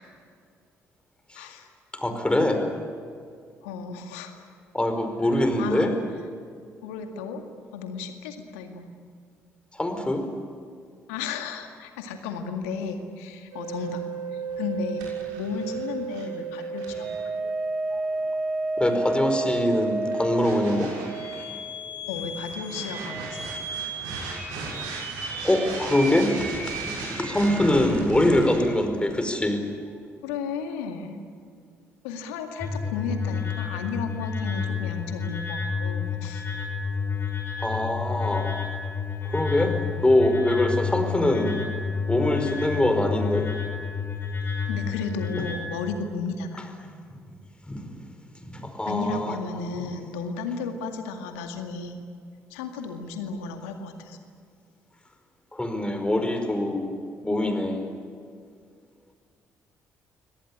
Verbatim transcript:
아, 그래? 어. 아, 이거 아, 모르겠는데? 모르겠다고? 아, 너무 쉽게 줬다, 이거. 샴푸? 아, 아, 잠깐만. 근데, 어, 정답. 근데, 몸을 씻는데 왜 바디워시라고 말해? 왜 바디워시는 안 물어보냐고? 어, 왜 바디워시라고 말했어? 어, 그러게? 샴푸는 머리를 감는 건데, 그치? 그래. 그래서 살, 살짝 고민했다니까? 아니라고 하기에는 조금 양심 없는 것 같고. 아, 그러게? 너 왜 그랬어? 샴푸는 몸을 씻는 건 아닌데. 근데 그래도 머리도 몸이잖아. 아니라고 아, 하면은 너무 딴 데로 빠지다가 나중에 샴푸도 못 씻는 거라고 할 것 같아서. 그렇네. 머리도 몸이네.